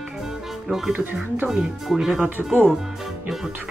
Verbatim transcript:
여기도 제 흔적이 있고 이래가지고 이거 두